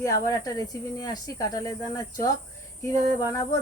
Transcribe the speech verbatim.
আবার একটা রেসিপি নিয়ে আসছি কাঁঠালের দানার চপ। কীভাবে বানাবো